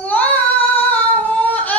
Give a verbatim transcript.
الله